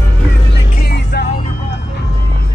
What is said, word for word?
(no speech)